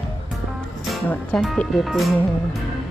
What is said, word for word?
Oh, cantik dia punya